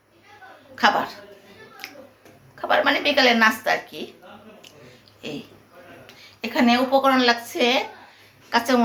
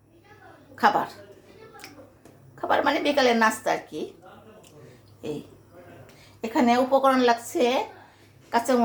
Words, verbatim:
খাবার খাবার মানে বিকালের নাস্তা আর কি। এই এখানে উপকরণ লাগছে কাঁচা